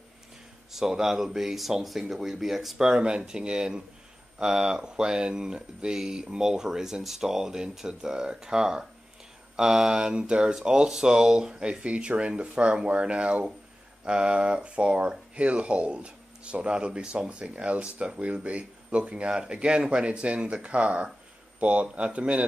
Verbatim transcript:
So that'll be something that we'll be experimenting in uh, when the motor is installed into the car. And there's also a feature in the firmware now uh, for hill hold. So that'll be something else that we'll be looking at again when it's in the car. But at the minute